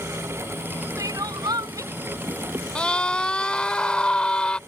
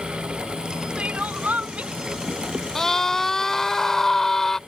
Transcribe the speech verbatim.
They don't love me. Ah!